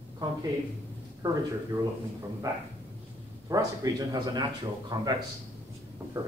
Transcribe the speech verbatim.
concave curvature if you were looking from the back. The thoracic region has a natural convex curvature.